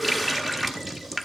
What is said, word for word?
(no speech)